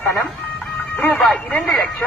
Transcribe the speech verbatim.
பணம் ரூபாய் இரண்டு லட்சம்